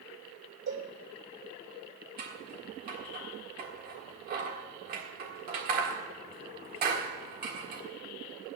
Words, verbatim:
(no speech)